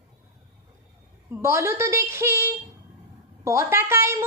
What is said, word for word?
বলো তো দেখি পতাকায়